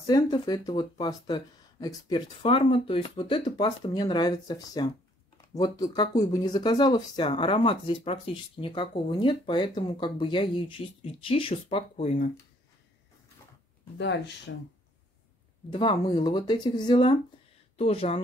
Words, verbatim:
центов. Это вот паста Эксперт Фарма. То есть вот эта паста мне нравится вся. Вот какую бы ни заказала, вся. Аромата здесь практически никакого нет, поэтому как бы я ее чищу, чищу спокойно. Дальше. Два мыла вот этих взяла. Тоже оно